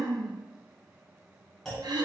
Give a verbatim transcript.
(no speech)